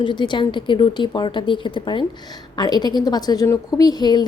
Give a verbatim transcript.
যদি চান এটাকে রুটি পরোটা দিয়ে খেতে পারেন। আর এটা কিন্তু বাচ্চাদের জন্য খুবই হেলদি